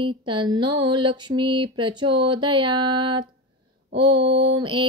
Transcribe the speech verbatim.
तन्नो लक्ष्मी प्रचोदयात्। ओम